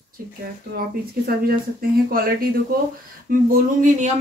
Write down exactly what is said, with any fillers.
ठीक है। तो आप इसके साथ भी जा सकते हैं। क्वालिटी देखो मैं बोलूँगी नहीं,